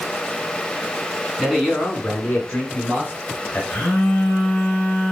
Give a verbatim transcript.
Never your own brandy, a drink you must. That's